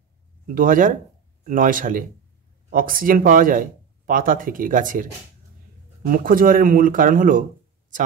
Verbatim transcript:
দু হাজার নয় সালে অক্সিজেন পাওয়া যায় পাতা থেকে গাছের। মুখ্য জোয়ারের মূল কারণ হলো